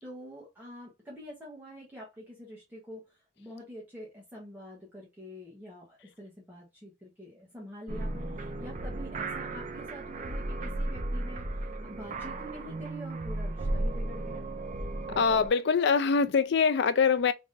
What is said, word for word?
तो अ, कभी ऐसा हुआ है कि आपने किसी रिश्ते को बहुत ही अच्छे संवाद करके या इस तरह से बातचीत करके संभाल लिया हो? या कभी ऐसा आपके साथ हुआ है कि किसी व्यक्ति ने बातचीत ही नहीं करी और पूरा रिश्ता ही बिगड़ गया? अ, बिल्कुल अ, देखिए अगर मैं